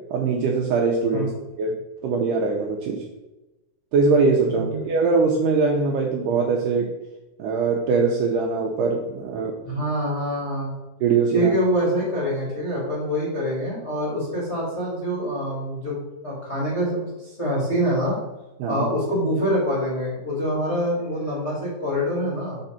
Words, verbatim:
और नीचे से सारे स्टूडेंट्स के, तो बढ़िया रहेगा वो चीज़। तो इस बार ये सोचा हूँ, क्योंकि अगर उसमें जाएंगे ना भाई तो बहुत ऐसे टेरेस से जाना ऊपर, अ, हाँ हाँ, सीढ़ियों से ठीक है, वो जाना। ऐसा ही करेंगे, ठीक है, अपन वही करेंगे। और उसके साथ साथ जो अम, जो अ, खाने का सीन है ना, अ, हाँ उसको बूफे रखवा देंगे। वो जो हमारा वो लंबा सा एक कॉरिडोर है ना,